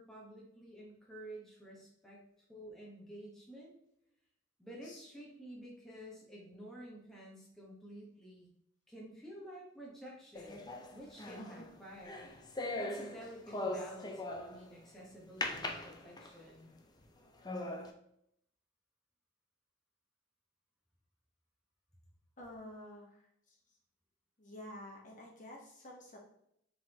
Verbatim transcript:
publicly encourage respectful engagement, but it's tricky because ignoring fans completely can feel like rejection, which can backfire. It's a Stairs. delicate Close. Take balance one. between accessibility and protection. Hello. Uh, yeah, and I guess some